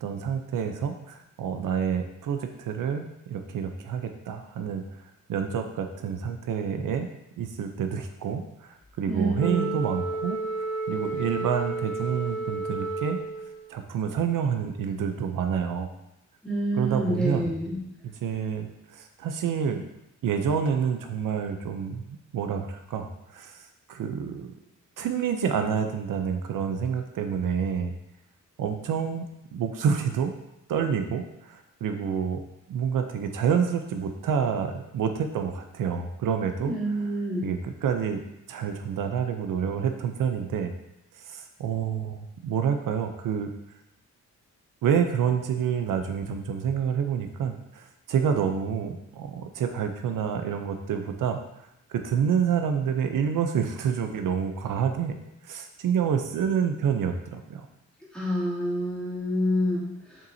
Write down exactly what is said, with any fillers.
어떤 상태에서 어, 나의 프로젝트를 이렇게 이렇게 하겠다 하는 면접 같은 상태에 있을 때도 있고, 그리고 음. 회의도 많고, 그리고 일반 대중분들께 작품을 설명하는 일들도 많아요. 음, 그러다 보면 네. 이제 사실 예전에는 정말 좀 뭐라 그럴까, 그 틀리지 않아야 된다는 그런 생각 때문에 엄청 목소리도 떨리고, 그리고 뭔가 되게 자연스럽지 못하, 못했던 것 같아요. 그럼에도 음. 되게 끝까지 잘 전달하려고 노력을 했던 편인데, 어, 뭐랄까요, 그 왜 그런지를 나중에 점점 생각을 해보니까 제가 너무 어, 제 발표나 이런 것들보다 그 듣는 사람들의 일거수일투족이 너무 과하게 신경을 쓰는 편이었더라고요. 아...